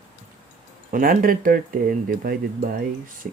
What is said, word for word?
one hundred thirteen divided by six.